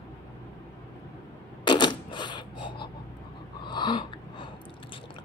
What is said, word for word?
(no speech)